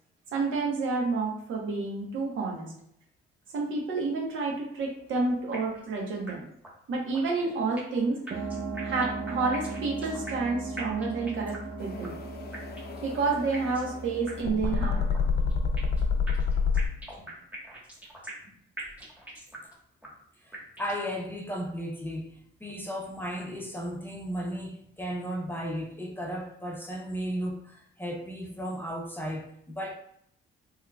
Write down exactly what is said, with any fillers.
Sometimes they are mocked for being too honest. Some people even try to trick them or pressure them. But even in all things, ha- honest people stand stronger than corrupt people because they have space in their heart. I agree completely. Peace of mind is something money cannot buy it. A corrupt person may look happy from outside, but